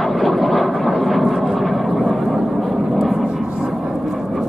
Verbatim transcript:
(no speech)